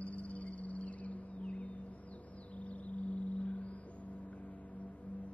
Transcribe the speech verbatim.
(no speech)